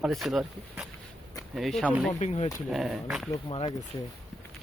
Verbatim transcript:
মারেছিল আর কি এই সামনে বম্বিং হয়েছিল, অনেক লোক মারা গেছে।